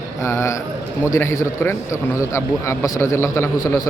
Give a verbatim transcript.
Medina হিজরত করেন তখন হযরত আব্বু আব্বাস রাদিয়াল্লাহু তাআলা